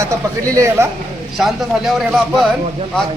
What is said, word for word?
आता पकडलेले याला शांत झाल्यावर ह्याला आपण